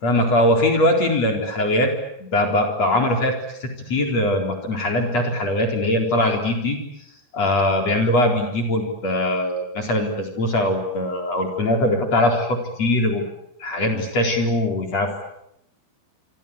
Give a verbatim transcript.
فاهمك. اه هو في دلوقتي ال- الحلويات ب- ب- بقى عملوا فيها افتكاسات كتير. آه، المحلات بتاعت الحلويات اللي هي اللي طالعه جديد دي، آه بيعملوا بقى، بيجيبوا آه مثلا البسبوسه او آه او الكنافه، بيحط عليها صوصات كتير وحاجات بيستاشيو ومش عارف.